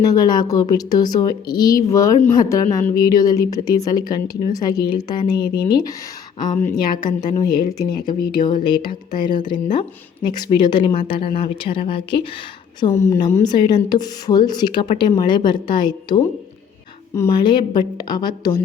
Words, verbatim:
ದಿನಗಳಾಗೋಗ್ಬಿಡ್ತು. So ಈ word ಮಾತ್ರ ನಾನು ವೀಡಿಯೋದಲ್ಲಿ ಪ್ರತಿ ಸಲ ಕಂಟಿನ್ಯೂಸ್ ಆಗಿ ಹೇಳ್ತಾನೇ ಇದ್ದೀನಿ. ಯಾಕಂತಲೂ ಹೇಳ್ತೀನಿ, ಯಾಕೆ ವೀಡಿಯೋ ಲೇಟ್ ಆಗ್ತಾ ಇರೋದ್ರಿಂದ. ನೆಕ್ಸ್ಟ್ ವೀಡಿಯೋದಲ್ಲಿ ಮಾತಾಡೋಣ ಆ ವಿಚಾರವಾಗಿ. ಸೊ ನಮ್ಮ ಸೈಡಂತೂ ಫುಲ್ ಸಿಕ್ಕಾಪಟ್ಟೆ ಮಳೆ ಬರ್ತಾ ಇತ್ತು. ಮಳೆ ಬಟ್ ಅವತ್ತೊಂದು